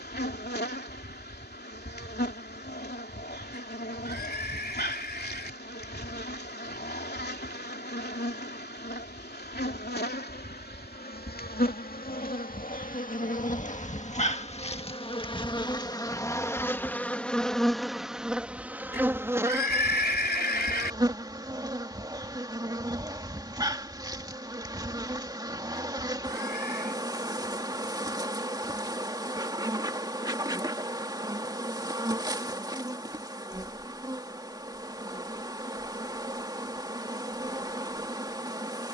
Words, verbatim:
(no speech)